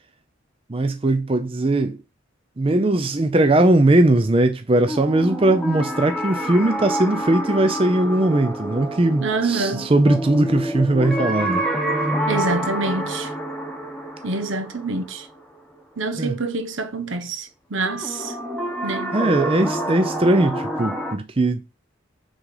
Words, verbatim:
Mas como é que pode dizer? Menos, entregavam menos, né? Tipo, era só mesmo para mostrar que o filme tá sendo feito e vai sair em algum momento, não que s- Aham, sobre tudo que o filme vai falar, né? exatamente. Exatamente. Não sei por É, que que isso acontece, mas, né? é, é, es- é estranho, tipo, porque